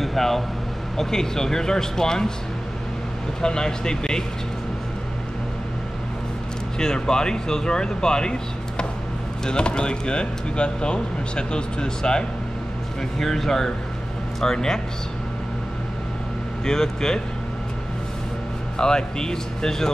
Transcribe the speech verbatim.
How, okay, so here's our splons. Look how nice they baked. See their bodies? Those are the bodies. They look really good. We got those. I'm gonna set those to the side. And here's our our necks. They look good. I like these. These are the